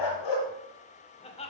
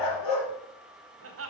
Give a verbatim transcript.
(no speech)